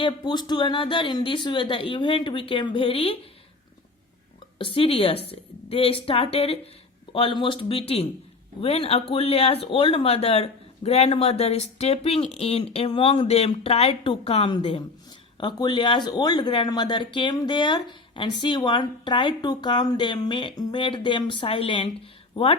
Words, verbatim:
they pushed to another. In this way, the event became very serious. They started almost beating. When Akulya's old mother, grandmother, stepping in among them, tried to calm them. Akulya's old grandmother came there and she want, tried to calm them, made them silent. What